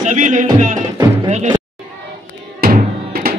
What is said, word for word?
सभी लोगों का बहुत